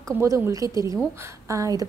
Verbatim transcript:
பார்க்கும்போது உங்களுக்கே தெரியும். இது